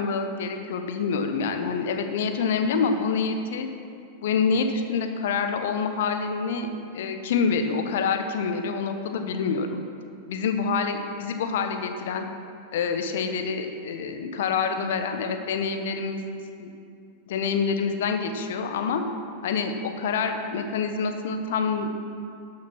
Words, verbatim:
gerekiyor bilmiyorum yani. Hani, evet, niyet önemli ama bu niyeti bu niyet üstünde kararlı olma hâlini, eee, kim veriyor? O kararı kim veriyor? O noktada bilmiyorum. Bizim bu hâle bizi bu hâle getiren, eee, şeyleri, eee, kararını veren, evet, deneyimlerimiz deneyimlerimizden geçiyor ama, hani, o karar mekanizmasını tam